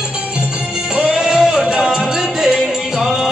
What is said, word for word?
(no speech)